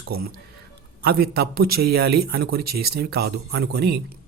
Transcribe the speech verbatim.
చేసుకోము. అవి తప్పు చేయాలి అనుకొని చేసినవి కాదు అనుకొని